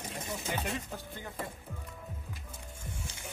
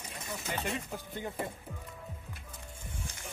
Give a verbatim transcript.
T'as vu, je passe, fais gaffe.